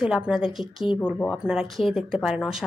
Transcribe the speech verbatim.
তাহলে আপনাদেরকে কী বলবো, আপনারা খেয়ে দেখতে পারেন। অসাধারণ